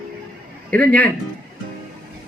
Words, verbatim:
ഇത് ഞാൻ